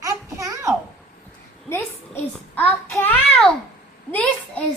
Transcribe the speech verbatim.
A cow. This is a cow. This is